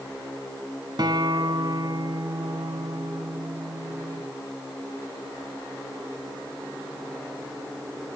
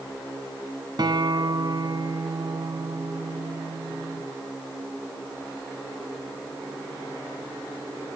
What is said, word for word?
(no speech)